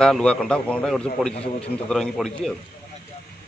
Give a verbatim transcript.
ଲୁହା କଣ୍ଟା ଫଣ୍ଟା ଗୋଟେ ସବୁ ପଡ଼ିଛି, ସବୁ ଛିନଛତ୍ର ହେଇକି ପଡ଼ିଛି ଆଉ।